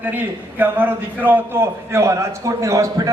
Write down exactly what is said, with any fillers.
કે અમારો દીકરો હતો એ રાજકોટની હોસ્પિટલ